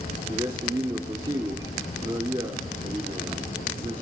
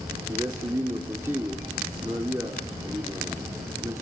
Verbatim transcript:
Si hubiese vino contigo, no había habido nada.